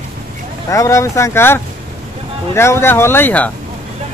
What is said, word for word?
तब रविशंकर पूजा उजा होल है।